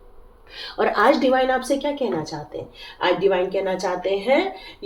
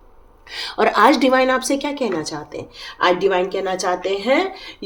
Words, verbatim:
और आज डिवाइन आपसे क्या कहना चाहते हैं? आज डिवाइन कहना चाहते हैं